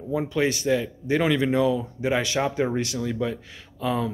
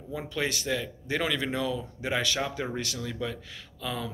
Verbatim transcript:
One place that they don't even know that I shopped there recently, but um,